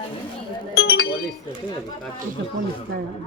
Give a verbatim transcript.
police તો છે, police